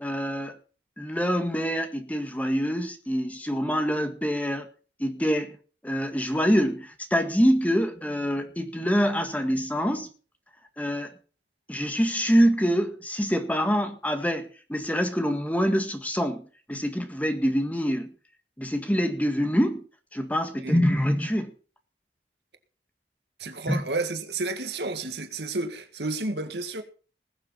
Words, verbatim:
euh, leur mère était joyeuse et sûrement leur père était euh, joyeux. C'est-à-dire que euh, Hitler, à sa naissance, euh, je suis sûr que si ses parents avaient ne serait-ce que le moindre soupçon de ce qu'il pouvait devenir, de ce qu'il est devenu, je pense peut-être qu'il l'aurait tué. Tu crois? Ouais, c'est la question aussi. C'est aussi une bonne question.